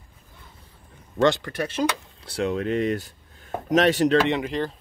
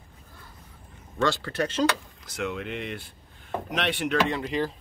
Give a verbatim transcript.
rust protection, so it is nice and dirty under here.